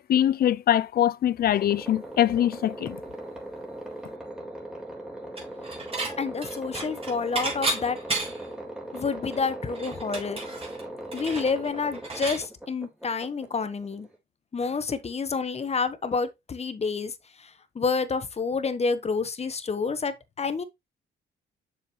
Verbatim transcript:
being hit by cosmic radiation every second. And the social fallout of that would be the true horror. We live in a just in time economy. Most cities only have about three days worth of food in their grocery stores at any